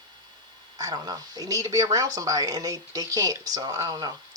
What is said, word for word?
I don't know. They need to be around somebody and they they can't. So I don't know.